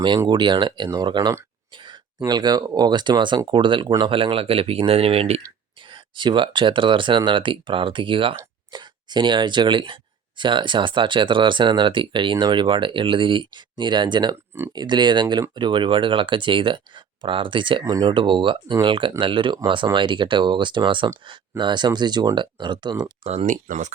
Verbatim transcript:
സമയം കൂടിയാണ് എന്നോർക്കണം. നിങ്ങൾക്ക് ഓഗസ്റ്റ് മാസം കൂടുതൽ ഗുണഫലങ്ങളൊക്കെ ലഭിക്കുന്നതിന് വേണ്ടി ശിവക്ഷേത്ര ദർശനം നടത്തി പ്രാർത്ഥിക്കുക. ശനിയാഴ്ചകളിൽ ശാ ശാസ്താക്ഷേത്ര ദർശനം നടത്തി കഴിയുന്ന വഴിപാട് എള്ളുതിരി, നീരാഞ്ജനം ഇതിലേതെങ്കിലും ഒരു വഴിപാടുകളൊക്കെ ചെയ്ത് പ്രാർത്ഥിച്ച് മുന്നോട്ട് പോവുക. നിങ്ങൾക്ക് നല്ലൊരു മാസമായിരിക്കട്ടെ ഓഗസ്റ്റ് മാസം എന്നാശംസിച്ചുകൊണ്ട് നിർത്തുന്നു. നന്ദി, നമസ്കാരം.